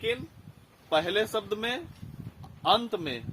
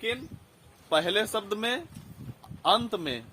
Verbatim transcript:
लेकिन पहले शब्द में अंत में